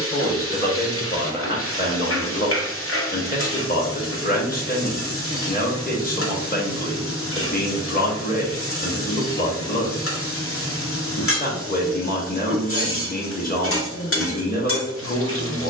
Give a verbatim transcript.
Toys was identified by Actphone Block and testified that the brown stains, now appeared somewhat faintly, had been bright red and had looked like blood. He sat where he might now and then meet his eye, and he never left the corners of one